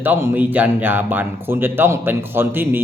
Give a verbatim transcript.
ต้องมีจรรยาบรรณคุณจะต้องเป็นคนที่มี